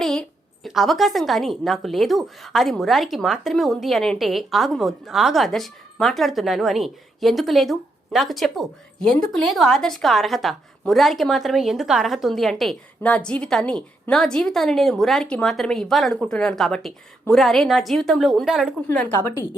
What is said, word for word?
అవకాశం కానీ నాకు లేదు, అది మురారికి మాత్రమే ఉంది అని అంటే ఆగు ఆగు ఆదర్శ్ మాట్లాడుతున్నాను అని. ఎందుకు లేదు నాకు చెప్పు, ఎందుకు లేదు ఆదర్శ్కి అర్హత? మురారికి మాత్రమే ఎందుకు అర్హత ఉంది అంటే నా జీవితాన్ని నా జీవితాన్ని నేను మురారికి మాత్రమే ఇవ్వాలనుకుంటున్నాను కాబట్టి, మురారే నా జీవితంలో ఉండాలనుకుంటున్నాను కాబట్టి